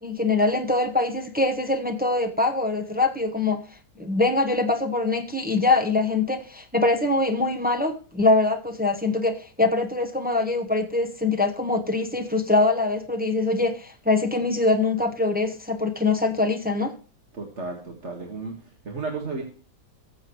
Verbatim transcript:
En general en todo el país es que ese es el método de pago, es rápido, como venga, yo le paso por Nequi y ya, y la gente, me parece muy, muy malo, la verdad, o sea, siento que, y aparte tú eres como de Valledupar y te sentirás como triste y frustrado a la vez porque dices, oye, parece que mi ciudad nunca progresa, o sea, ¿por qué no se actualiza, no? Total, total. Es un, es una cosa bien.